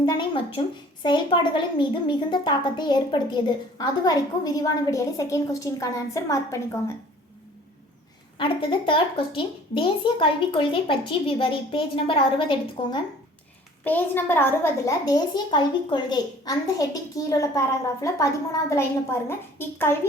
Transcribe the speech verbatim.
சிந்தனை மற்றும் செயல்பாடுகளின் மீது மிகுந்த தாக்கத்தை ஏற்படுத்தியது. அது வரைக்கும் விரிவான விடையில செகண்ட் கொஸ்டினுக்கான ஆன்சர் மார்க் பண்ணிக்கோங்க. அடுத்தது தேர்ட் கொஸ்டின், தேசிய கல்விக் கொள்கை பற்றி விவரி. பேஜ் நம்பர் அறுபது எடுத்துக்கோங்க. பேஜ் நம்பர் அறுபதுல தேசிய கல்விக் கொள்கை அந்த ஹெட்டிங் கீழே உள்ள பேராகிராஃபில் பதிமூணாவது லைனில் பாருங்கள், இக்கல்வி